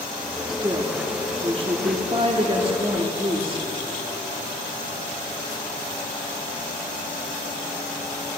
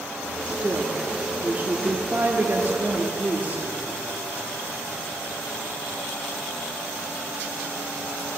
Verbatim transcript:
Still, we should be five against one at least.